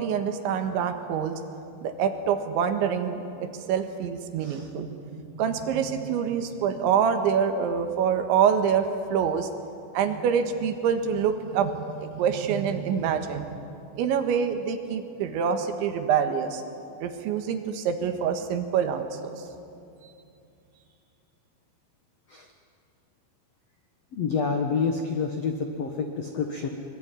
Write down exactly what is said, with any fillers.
We understand black holes, the act of wondering itself feels meaningful. Conspiracy theories, for all their, uh, for all their flaws, encourage people to look up, question, and imagine. In a way, they keep curiosity rebellious, refusing to settle for simple answers. Yeah, rebellious curiosity is the perfect description.